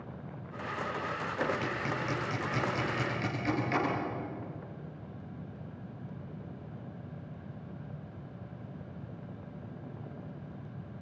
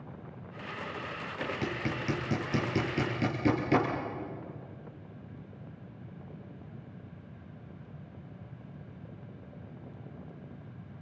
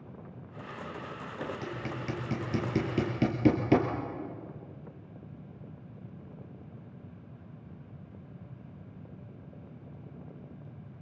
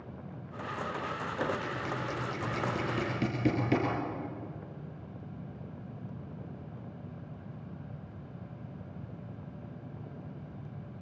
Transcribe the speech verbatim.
(no speech)